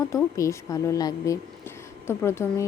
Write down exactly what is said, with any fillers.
তো বেশ ভালো লাগবে। তো প্রথমে